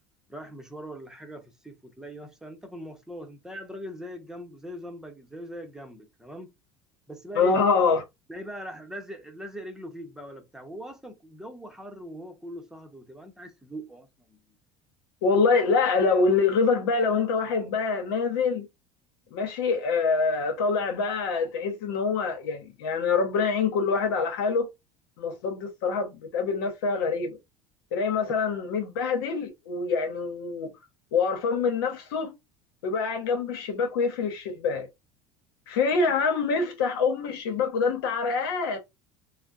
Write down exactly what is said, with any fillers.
رايح مشوار ولا حاجه في الصيف، وتلاقي نفسك انت في المواصلات، انت قاعد راجل زي الجنب، زي ذنبك زي زي جنبك، تمام. بس بقى ايه، اه. تلاقي بقى راح لازق لازق رجله فيك بقى ولا بتاع، وهو اصلا الجو حر وهو كله صهد، وتبقى انت عايز تزقه اصلا. والله لا، لو اللي يغيظك بقى لو انت واحد بقى نازل ماشي، آه طالع بقى تحس ان هو يعني يعني ربنا يعين كل واحد على حاله. المواصلات دي الصراحه بتقابل ناس فيها غريبه، تلاقي مثلا متبهدل ويعني و- وقرفان من نفسه، ويبقى قاعد جنب الشباك ويقفل الشباك. في إيه يا عم؟ افتح ام الشباك وده انت عرقان.